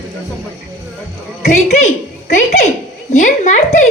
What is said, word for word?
ಕೈ ಕೈ ಕೈ ಕೈ ಏನ್ ಮಾಡ್ತಾ